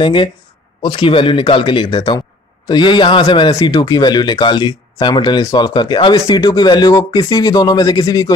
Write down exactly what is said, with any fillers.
लेंगे, उसकी वैल्यू निकाल के लिख देता हूँ। तो ये यहाँ से मैंने सी टू की वैल्यू निकाल ली साइमल्टेनियसली सॉल्व करके। अब इस सी टू की वैल्यू को किसी भी दोनों में से किसी भी